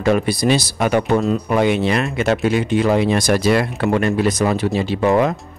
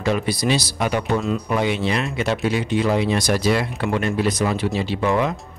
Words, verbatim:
modal bisnis ataupun lainnya, kita pilih di lainnya saja, kemudian pilih selanjutnya di bawah.